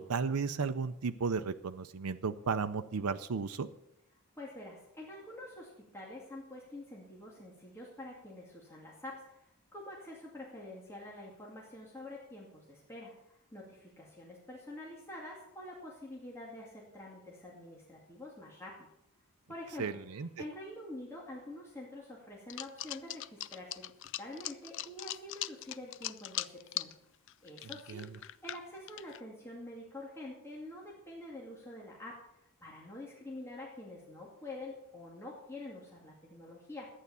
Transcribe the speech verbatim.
tal vez algún tipo de reconocimiento para motivar su uso? Pues verás, en algunos hospitales han puesto incentivos sencillos para quienes usan las apps, como acceso preferencial a la información sobre tiempos de espera, notificaciones personalizadas o la posibilidad de hacer trámites administrativos más rápido. Por ejemplo, Excelente. en Reino Unido algunos centros ofrecen la opción de registrarse digitalmente y así reducir el tiempo en recepción. Eso sí, Entiendo. el acceso a la atención médica urgente no depende del uso de la app para no discriminar a quienes no pueden o no quieren usar la tecnología.